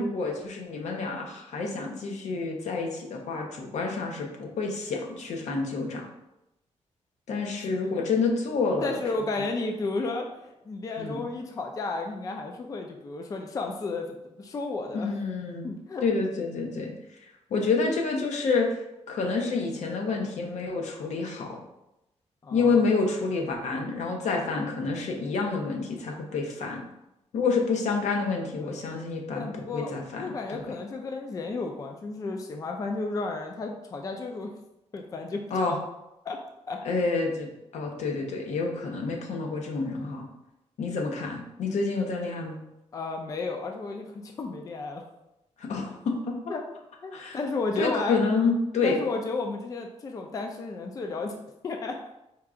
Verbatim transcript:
如果就是你们俩还想继续在一起的话，主观上是不会想去翻旧账。但是如果真的做了，但是我感觉你，比如说你恋爱中一吵架，应该还是会，就比如说你上次说我的，嗯，对对对对对，我觉得这个就是可能是以前的问题没有处理好，因为没有处理完，然后再犯，可能是一样的问题才会被翻。如果是不相干的问题，我相信一般不会再翻。我感觉可能这跟人有关，就是喜欢翻旧账人，他吵架就是会翻旧账。哦，呃，这哦，对对对，也有可能没碰到过这种人哈。你怎么看？你最近有在恋爱吗？啊、没有，而且我已经很久没恋爱了。但是我觉得这可我还，能但是我对。觉得我们这些这种单身人最了解恋爱。